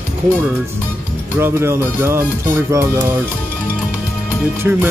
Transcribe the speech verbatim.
quarters, drop it down to a dime, twenty-five dollars. Get two minutes.